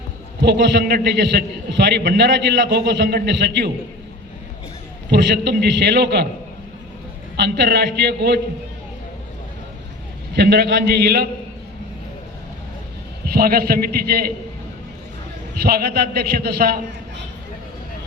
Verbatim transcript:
खो खो संघटनेचे सचिव सॉरी भंडारा जिल्हा खो खो संघटने सचिव पुरुषोत्तमजी शेलोकर, आंतरराष्ट्रीय कोच चंद्रकांतजी इलक, स्वागत समितीचे स्वागताध्यक्ष तसा